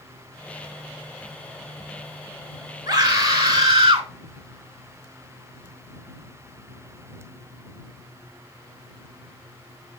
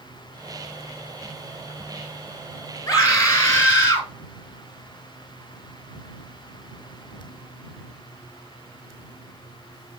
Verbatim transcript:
(no speech)